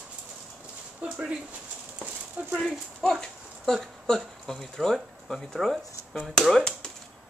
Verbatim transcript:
Look, pretty. Look, pretty. Look. Look, look. Want me to throw it? Want me to throw it? Want me to throw it?